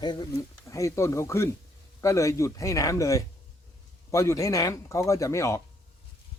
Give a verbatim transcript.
ให้ให้ต้นเขาขึ้นก็เลยหยุดให้น้ำเลยพอหยุดให้น้ำเขาก็จะไม่ออก